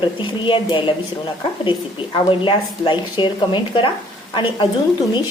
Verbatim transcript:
प्रतिक्रिया द्यायला विसरू नका. रेसिपी आवडल्यास लाईक शेअर कमेंट करा आणि अजून तुम्ही